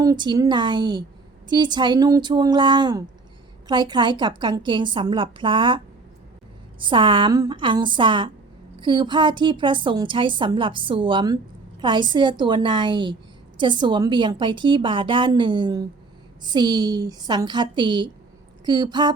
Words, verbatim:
นุ่งชิ้นในที่ใช้นุ่งช่วงล่างคล้ายๆกับกางเกงสำหรับพระ สาม. อังสะคือผ้าที่พระสงฆ์ใช้สำหรับสวมคล้ายเสื้อตัวในจะสวมเบี่ยงไปที่บ่าด้านหนึ่ง สี่. สังคติคือผ้า